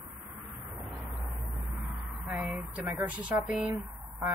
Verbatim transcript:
I did my grocery shopping.